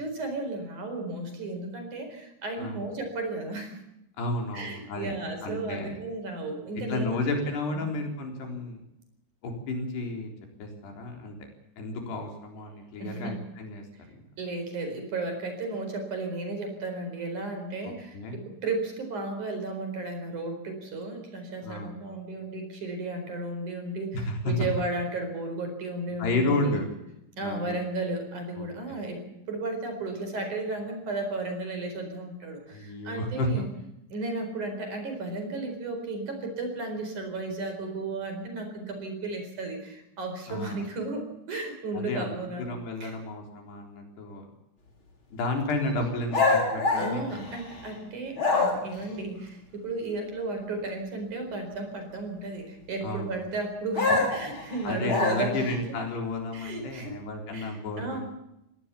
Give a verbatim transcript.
సరే రావు మోస్ట్‌లీ ఎందుకంటే ఆయన నో ఆ! చెప్పడు గదా! అవునవును. అదే. యాహ్! సో, అంటే అందుకే రావు. ఇంక ఇట్లా నో నేను జెప్పినా గూడా మీరు కొంచెం ఒప్పించి చెప్పేస్తారా? అంటే ఎందుకు అవసరమో అని క్లియర్‌గా ఎక్స్‌ప్లెయిన్ జేస్తారింక. లేదు, లేదు. ఇప్పటి వరకైతే నో చెప్పలే. నేనే జెప్తానండి. ఎలా అంటే ఓకే. ఇప్పుడు ట్రిప్స్‌కి బాగా ఎళ్దామంటాడాయన రోడ్ ట్రిప్స్. ఇట్లా ష సడెన్‌గా ఆహా! ఉండి, ఉండి షిరిడి అంటాడు. ఉండి, ఉండి విజయవాడ అంటాడు. బోర్ కొట్టి ఉండి, బై ఉండి మళ్ళీ రోడ్. ఆ! అదే. వరంగల్ అది గూడా ఆ! ఓకే. ఎప్పుడు పడితే అప్పుడు ఇట్లా సాటర్‌డే రాంగానే పద వరంగల్ ఎళ్ళేసొద్దాం అంటాడు. అయ్యో! అయితే నేనప్పుడంటా అంటే వరంగల్ ఇవి ఓకే. ఇంకా పెద్దది ప్లాన్ జేస్తాడు. వైజాగ్, గోవా అంటే నాకింకా బీపీ లేస్తది. అవసరమా ఆ! నీకు ఉండు అదే అంత గమ్మున దూరం వెళ్ళడం అవసరమా అన్నట్టు దాని పైన డబ్బులెందుకు ఖర్చు ఆ! పెట్టాలని ఇంకా అన్ అంటే ఏవండీ ఇప్పుడు ఇయర్‌లో వన్ టూ టైమ్స్ అంటే ఒక అర్థం, పర్థం ఉంటది. ఎప్పుడు అవును. పడితే అప్పుడు అదే అదే కదా! నెలకి రెండు సార్లు పోదామంటే ఎవరికన్నా ఆ! బోర్ కొడతది.